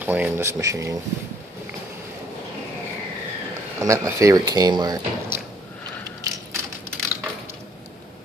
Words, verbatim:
Playing this machine. I'm at my favorite Kmart.